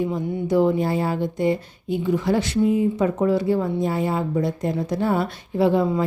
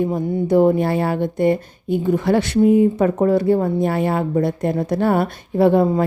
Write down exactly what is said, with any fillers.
ಒಂದು ನ್ಯಾಯ ಆಗುತ್ತೆ, ಈ ಗೃಹಲಕ್ಷ್ಮಿ ಪಡ್ಕೊಳ್ಳೋರಿಗೆ ಒಂದು ನ್ಯಾಯ ಆಗಿಬಿಡುತ್ತೆ ಅನ್ನೋದನ್ನು ಇವಾಗ